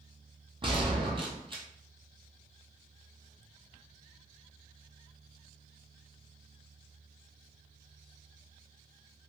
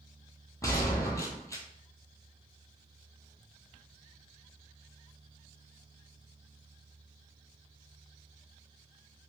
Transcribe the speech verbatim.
(no speech)